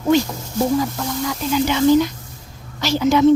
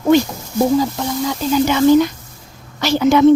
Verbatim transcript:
Uy, bungad pa lang natin. Ang dami na. Ay, ang daming